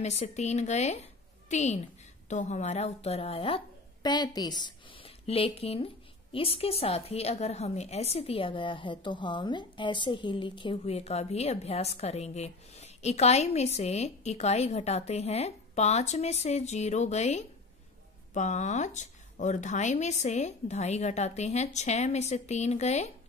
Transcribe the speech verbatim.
में से तीन गए तीन, तो हमारा उत्तर आया पैंतीस। लेकिन इसके साथ ही अगर हमें ऐसे दिया गया है तो हम ऐसे ही लिखे हुए का भी अभ्यास करेंगे। इकाई में से इकाई घटाते हैं, पांच में से जीरो गई पांच, और ढाई में से ढाई घटाते हैं, छह में से तीन गए